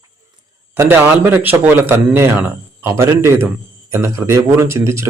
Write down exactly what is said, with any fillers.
തൻ്റെ ആത്മരക്ഷ പോലെ തന്നെയാണ് അപരൻ്റേതും എന്ന് ഹൃദയപൂർവ്വം ചിന്തിച്ചിരുന്നു